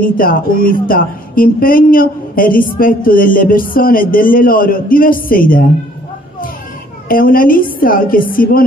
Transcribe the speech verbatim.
umiltà, impegno e rispetto delle persone e delle loro diverse idee. È una lista che si pone